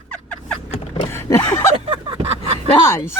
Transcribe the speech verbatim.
야, 이씨.